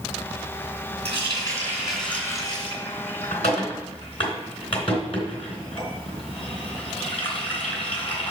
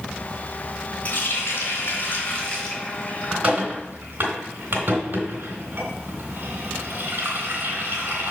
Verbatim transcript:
(no speech)